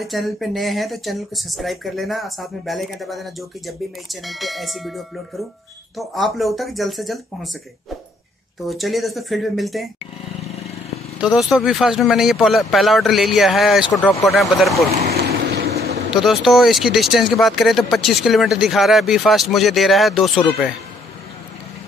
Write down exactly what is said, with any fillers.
Channel पे नए हैं तो चैनल को सब्सक्राइब कर लेना, साथ में बेल आइकन दबा देना, जो कि जब भी मैं इस चैनल पे ऐसी वीडियो अपलोड करूं तो आप लोगों तक जल्द से जल्द पहुंच सके। तो चलिए दोस्तों फील्ड में मिलते हैं। तो दोस्तों वी फास्ट में मैंने ये पहला ऑर्डर ले लिया है, इसको ड्रॉप करना है बदरपुर। तो दोस्तों इसकी डिस्टेंस की बात करें तो पच्चीस किलोमीटर दिखा रहा है, वी फास्ट मुझे दे रहा है दो सौ रुपये।